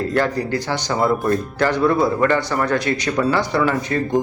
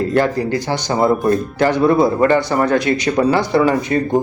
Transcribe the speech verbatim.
या दिंडीचा समारोप होईल. त्याचबरोबर वडार समाजाची एकशे पन्नास तरुणांची